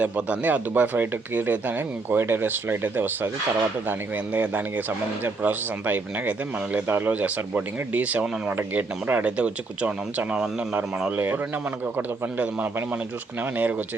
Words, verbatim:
అయిపోతుంది. ఆ Dubai flight clear అయితే కువైట్ ఎయిర్వేస్ ఫ్లైట్ అయితే వస్తుంది. తర్వాత దానికి దానికి సంబంధించిన ప్రాసెస్ అంతా అయిపోయినాక అయితే మన లేదాలో చేస్తారు బోర్డింగ్. డి సెవెన్ అనమాట గేట్ నెంబర్. ఆడైతే వచ్చి కూర్చోన్నాం. చాలా మంది ఉన్నారు మన వాళ్ళు. ఎవరైనా మనకు ఒకటితో పని లేదు, మన పని మనం చూసుకున్నామా నేరుగా వచ్చి